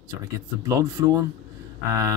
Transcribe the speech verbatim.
sort of gets the blood flowing. Um,